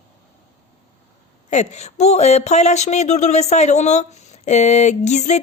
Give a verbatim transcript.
Evet, bu e, paylaşmayı durdur vesaire onu e, gizlediği